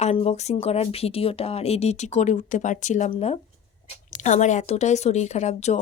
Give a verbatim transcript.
Unboxing করার ভিডিওটা আর এডিটই করে উঠতে পারছিলাম না। আমার এতটাই শরীর খারাপ, জ্বর